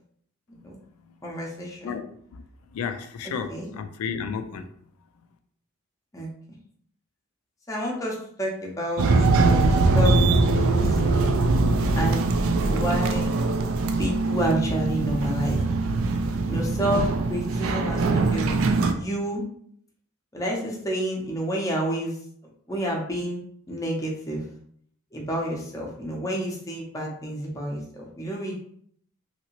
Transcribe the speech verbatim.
conversation. Yeah, for sure. Okay. I'm free. I'm open. Okay. So I want us to talk about love languages and why people actually normalize it. You know, self-criticism has to do with you. But I used saying, you know, when you're always when you're being negative about yourself, you know, when you say bad things about yourself, you don't really